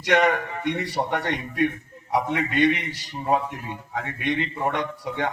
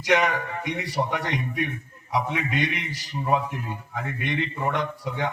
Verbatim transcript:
त्यांनी स्वतःच्या हिमतीत आपली डेअरी सुरुवात केली आणि डेअरी प्रॉडक्ट सगळ्या